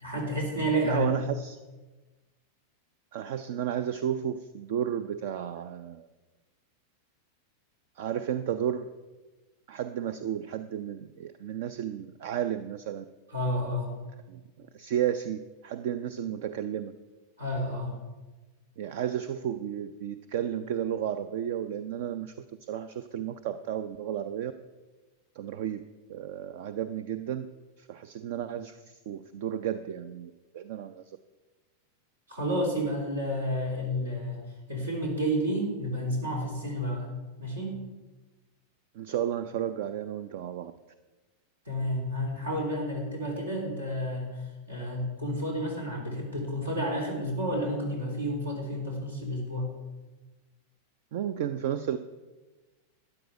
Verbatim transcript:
هل تحس ان هي لا، لايقه هو انا عليه؟ حاسس انا حاسس ان انا عايز اشوفه في الدور بتاع، عارف انت، دور حد مسؤول، حد من من الناس العالم مثلا، اه اه سياسي، حد من الناس المتكلمة. اه اه. يعني عايز اشوفه بي- بيتكلم كده لغة عربية، ولان انا لما شفته بصراحة شفت المقطع بتاعه باللغة العربية، كان رهيب. آه، عجبني جدا. فحسيت ان انا عايز اشوفه في دور جد يعني، بعيدا عن الهزار. خلاص، يبقى ال ال الفيلم الجاي ليه نبقى نسمعه في السينما بقى، ماشي. ان شاء الله نتفرج عليه انا وانت مع بعض. تمام، هنحاول بقى نرتبها كده. انت آه، هتكون فاضي مثلا، بتحب تكون فاضي على اخر الاسبوع، ولا ممكن يبقى في يوم فاضي فيه انت في نص الاسبوع؟ ممكن في نص